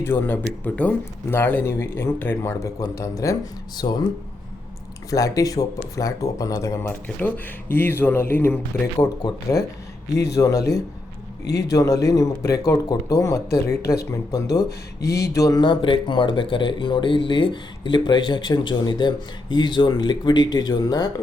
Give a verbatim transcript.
ಝೋನ್ನ ಬಿಟ್ಬಿಟ್ಟು ನಾಳೆ ನೀವು ಹೆಂಗೆ ಟ್ರೇಡ್ ಮಾಡಬೇಕು ಅಂತ ಅಂದರೆ, ಸೊ ಫ್ಲ್ಯಾಟಿಶ್ ಓಪ್ ಫ್ಲ್ಯಾಟ್ ಓಪನ್ ಆದಾಗ ಮಾರ್ಕೆಟು ಈ ಝೋನಲ್ಲಿ ನಿಮ್ಗೆ ಬ್ರೇಕೌಟ್ ಕೊಟ್ಟರೆ, ಈ ಝೋನಲ್ಲಿ ಈ ಝೋನಲ್ಲಿ ನಿಮಗೆ ಬ್ರೇಕೌಟ್ ಕೊಟ್ಟು ಮತ್ತೆ ರೀಟ್ರೇಸ್ಮೆಂಟ್ ಬಂದು ಈ ಝೋನ್ನ ಬ್ರೇಕ್ ಮಾಡಬೇಕಾರೆ, ಇಲ್ಲಿ ನೋಡಿ ಇಲ್ಲಿ ಇಲ್ಲಿ ಪ್ರೈಸ್ ಆಕ್ಷನ್ ಝೋನ್ ಇದೆ, ಈ ಝೋನ್ ಲಿಕ್ವಿಡಿಟಿ ಝೋನ್ನ